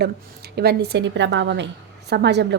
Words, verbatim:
ఇవన్నీ శని ప్రభావమే. సమాజంలో